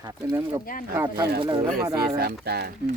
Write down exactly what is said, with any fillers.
เป็นน้ำกับขาดทำไปแล้วธรรมดาสี่สามตา